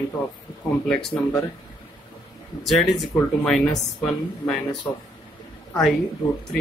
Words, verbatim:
of complex number. Z is equal to minus one minus of I root three